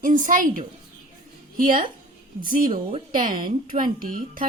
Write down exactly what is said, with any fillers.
inside. Here zero, ten, twenty, thirty